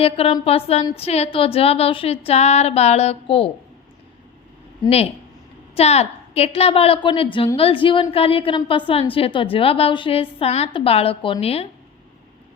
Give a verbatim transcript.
કાર્યક્રમ પસંદ છે તો જવાબ આવશે ચાર બાળકો ને ચાર કેટલા બાળકોને જંગલ જીવન કાર્યક્રમ પસંદ છે તો જવાબ આવશે સાત બાળકોને